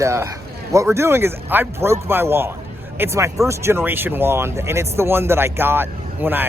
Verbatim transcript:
Uh, what we're doing is I broke my wand. It's my first generation wand, and it's the one that I got when I